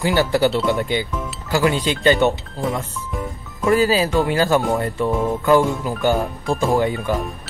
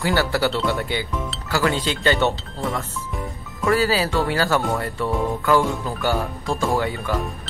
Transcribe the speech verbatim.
になったかどうかだけ確認していきたいと思います。これでね、えっと、皆さんも、えっと、買うのか、取った方がいいのか、